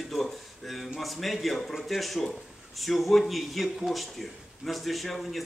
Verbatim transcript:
До мас-медіа про те, що сьогодні є кошти на здешевлення